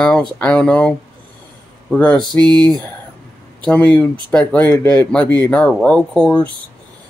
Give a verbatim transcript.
house. I don't know. We're going to see. Some of you speculated that it might be another road course.